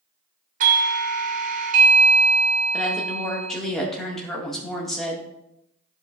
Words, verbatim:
But at the door Juliet turned to her once more and said,